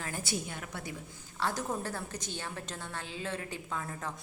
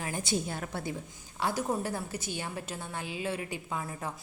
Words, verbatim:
ആണ് ചെയ്യാറ് പതിവ്. അതുകൊണ്ട് നമുക്ക് ചെയ്യാൻ പറ്റുന്ന നല്ലൊരു ടിപ്പാണ് കേട്ടോ.